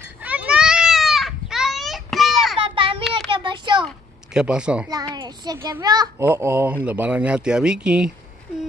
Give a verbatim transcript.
Mira, papá, mira qué pasó. ¿Qué pasó? La, se quebró. Oh, oh, lo van a dañar a tía Vicky.